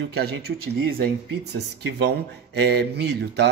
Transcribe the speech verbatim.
que a gente utiliza em pizzas que vão é, milho, tá?